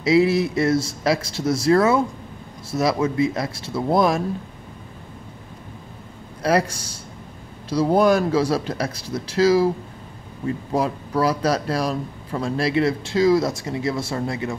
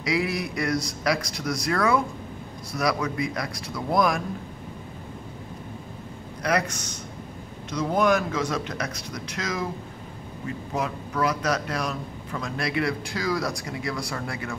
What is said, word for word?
eighty is x to the zero, so that would be x to the one. X to the one goes up to x to the two. We brought, brought that down from a negative two. That's going to give us our negative